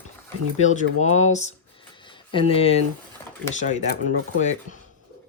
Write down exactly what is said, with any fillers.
and you build your walls. And then let me show you that one real quick.